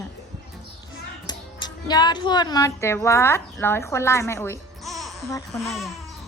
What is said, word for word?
ย่าทวดมาแต่วัดร้อยคนไล่ไหมอุ้ยวัดคนไล่อะ